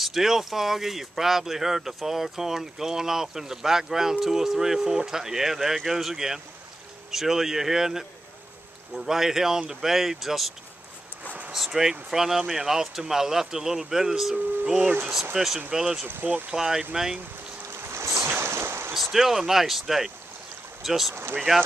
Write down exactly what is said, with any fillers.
Still foggy. You've probably heard the foghorn going off in the background two or three or four times. Yeah, there it goes again. Surely you're hearing it. We're right here on the bay, just straight in front of me, and off to my left a little bit is the gorgeous fishing village of Port Clyde, Maine. It's, it's still a nice day. Just we got